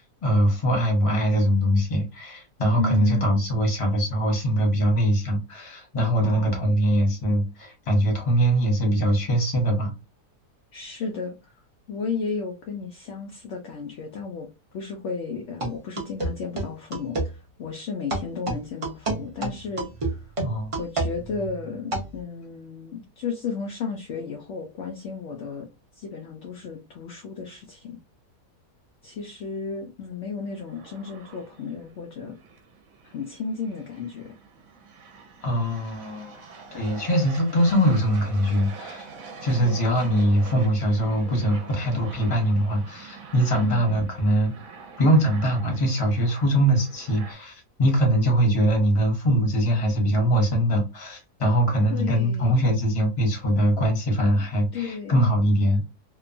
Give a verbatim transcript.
呃父爱母爱这种东西，然后可能就导致我小的时候性格比较内向，然后我的那个童年也是感觉童年也是比较缺失的吧。是的，我也有跟你相似的感觉，但我不是会，呃，我不是经常见不到父母，我是每天都能见到父母。但是哦，我觉得，嗯，就自从上学以后，关心我的基本上都是读书的事情。其实，嗯，没有那种真正做朋友或者很亲近的感觉。哦，对，确实都都是会有这种感觉，就是只要你父母小时候不怎不太多陪伴你的话，你长大了可能不用长大吧，就小学初中的时期，你可能就会觉得你跟父母之间还是比较陌生的，然后可能你跟对同学之间会处的关系反而还更对，好一点。